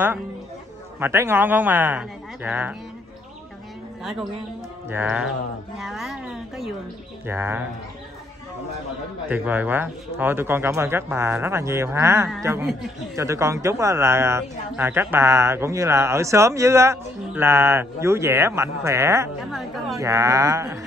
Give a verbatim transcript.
đó. Mà trái ngon không mà. Dạ. Tại còn nghe. Dạ. Nhà bá có vườn. Dạ. Tuyệt vời quá. Thôi tụi con cảm ơn các bà rất là nhiều ha. Cho cho tụi con chúc là à, các bà cũng như là ở xóm dưới á là vui vẻ mạnh khỏe. Cảm ơn, cảm ơn. Dạ.